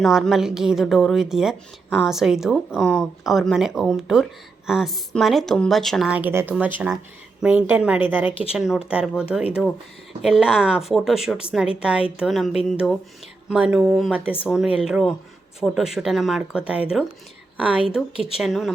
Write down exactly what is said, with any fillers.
ನಾರ್ಮಲ್ಗೆ ಇದು ಡೋರು ಇದೆಯಾ. ಸೊ ಇದು ಅವ್ರ ಮನೆ ಹೋಮ್ ಟೂರ್. ಮನೆ ತುಂಬ ಚೆನ್ನಾಗಿದೆ, ತುಂಬ ಚೆನ್ನಾಗಿ ಮೇಂಟೈನ್ ಮಾಡಿದ್ದಾರೆ. ಕಿಚನ್ ನೋಡ್ತಾ ಇರ್ಬೋದು. ಇದು ಎಲ್ಲ ಫೋಟೋಶೂಟ್ಸ್ ನಡೀತಾ ಇತ್ತು. ನಮ್ಮ ಬಿಂದು, ಮನು ಮತ್ತು ಸೋನು ಎಲ್ಲರೂ ಫೋಟೋಶೂಟನ್ನು ಮಾಡ್ಕೋತಾಯಿದ್ರು. ಇದು ಕಿಚನ್ನು.